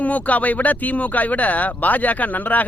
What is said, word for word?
திமுகவை விட திமுகவை விட பாஜக நன்றாக